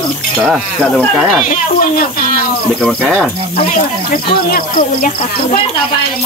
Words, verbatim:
Đó, cắt được một cái à? Được cả một cái à?